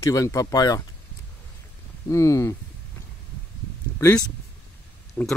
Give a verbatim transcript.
given papaya. Mm. Please